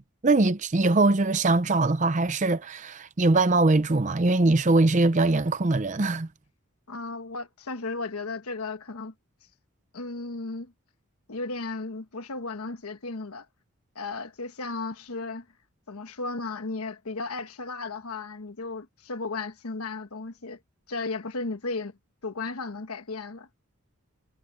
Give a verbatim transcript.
那你以后就是想找的话，还是以外貌为主嘛？因为你说过你是一个比较颜控的人。嗯，我确实我觉得这个可能，嗯，有点不是我能决定的。呃，就像是怎么说呢，你比较爱吃辣的话，你就吃不惯清淡的东西，这也不是你自己主观上能改变的。